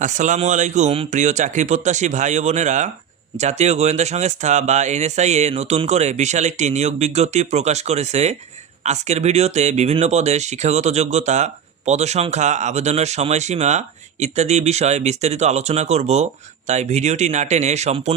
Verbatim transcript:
আসসালামু আলাইকুম প্রিয় চাকরি প্রত্যাশী ভাই ও বোনেরা, জাতীয় গোয়েন্দা সংস্থা বা এনএসআই এ নতুন করে বিশাল একটি নিয়োগ বিজ্ঞপ্তি প্রকাশ করেছে। আজকের ভিডিওতে বিভিন্ন পদের শিক্ষাগত যোগ্যতা, পদসংখ্যা, আবেদনের সময়সীমা ইত্যাদি বিষয়ে বিস্তারিত আলোচনা করব, তাই ভিডিওটি না টেনে সম্পূর্ণ